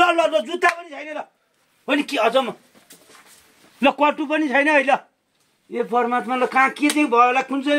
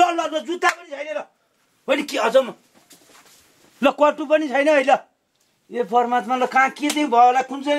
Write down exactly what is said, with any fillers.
ल जुत्ता पनि छैन ल अनि के अझ म ल कटु पनि छैन है ल ए परमात्मा ल कहाँ के चाहिँ भयो होला कुन चाहिँ